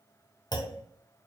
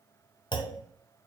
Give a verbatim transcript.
(no speech)